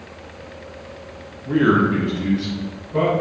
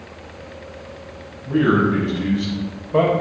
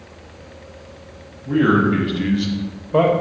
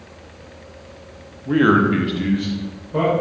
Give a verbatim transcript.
Weird, beasties, but